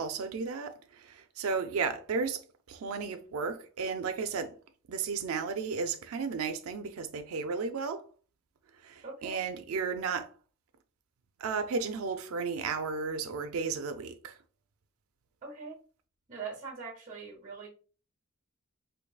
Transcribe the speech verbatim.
also do that. So yeah, there's plenty of work. And like I said, the seasonality is kind of the nice thing because they pay really well. Okay. And you're not uh, pigeonholed for any hours or days of the week. Okay. No, that sounds actually really